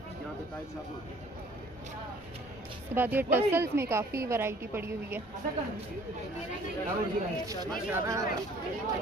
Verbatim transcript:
यहाँ पे टाइल्स आपको। उसके बाद ये टसल्स में काफ़ी वैरायटी पड़ी हुई है।